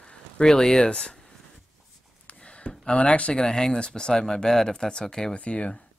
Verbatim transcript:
really is. I'm actually going to hang this beside my bed if that's okay with you.